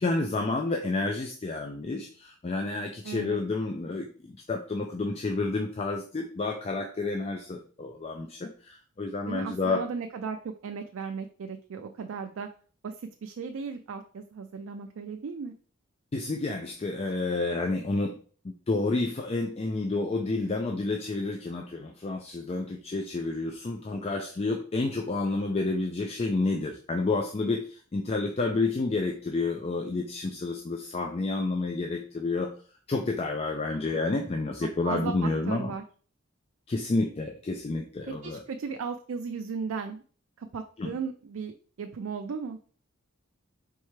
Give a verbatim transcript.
Yani, zaman ve enerji isteyen bir iş. Yani, eğer ki Hıı. çevirdim, eee, kitaptan okuduğum, çevirdiğim tarz değil, daha karakteri, enerjisi olan bir şey. O yüzden Değil mi? bence Aslında ona da daha ne kadar çok emek vermek gerekiyor. O kadar da basit bir şey değil altyazı hazırlamak, öyle değil mi? Kesinlikle, yani, işte, eee, hani, onu doğru ifa en en iyi de o o dilden o dile çevirirken, atıyorum Fransızcadan Türkçe'ye çeviriyorsun, tam karşılığı yok. En çok o anlamı verebilecek şey nedir? Hani, bu aslında bir entelektüel birikim gerektiriyor, o iletişim sırasında. Sahneyi anlamayı gerektiriyor. Çok detay var bence, yani. Hani, nasıl Çok yapıyorlar fazla bilmiyorum faktör ama. var. Kesinlikle, kesinlikle o Peki, hiç da kötü bir altyazı yüzünden Hı. kapattığın bir yapım oldu mu?